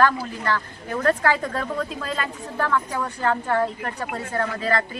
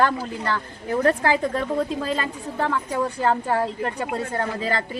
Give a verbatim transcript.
मुलींना एवढंच काय तर गर्भवती महिलांची सुद्धा मागच्या वर्षी आमच्या इकडच्या परिसरामध्ये रात्री